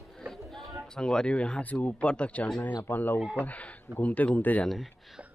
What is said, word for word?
संगवारी यहाँ से ऊपर तक चढ़ना है, अपन ला ऊपर घूमते घूमते जाना है।